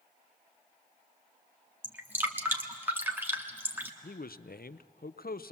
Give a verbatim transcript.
He was named Hokosa.